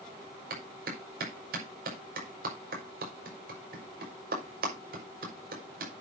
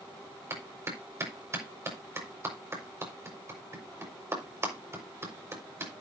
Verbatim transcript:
(no speech)